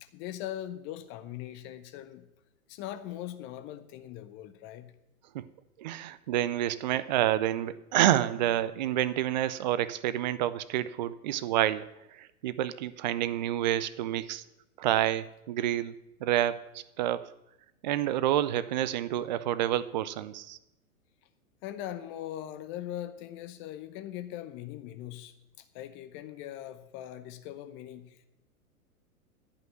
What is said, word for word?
These are those combination. It's a, it's not most normal thing in the world, right? The investment, uh, the inv- the inventiveness or experiment of street food is wild. People keep finding new ways to mix, fry, grill, wrap, stuff, and roll happiness into affordable portions. And uh, more other uh, thing is uh, you can get uh, mini menus. Like you can uh, f- uh, discover many